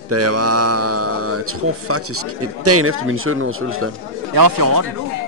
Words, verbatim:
Da jeg var, jeg tror faktisk, et dagen efter min sytten års fødselsdag. Jeg var fjorten.